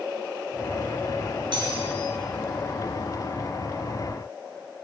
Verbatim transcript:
(no speech)